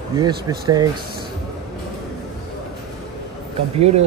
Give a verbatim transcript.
U S B sticks, computer